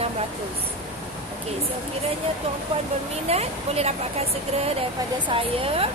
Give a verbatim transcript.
enam ratus. Okey, so kiranya tuan-puan berminat boleh dapatkan segera daripada saya.